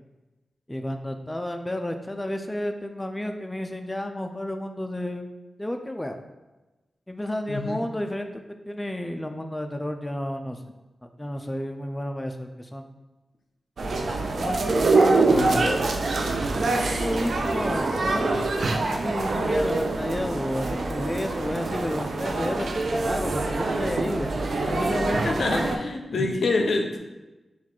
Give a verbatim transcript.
Y cuando estaba en ver chat, a veces tengo amigos que me dicen, ya vamos a jugar los mundos de, de cualquier wea. Y empiezan a tirar Ujú. mundos, diferentes cuestiones, y los mundos de terror yo no, no sé. No, yo no soy muy bueno para eso, que son. ¿De qué?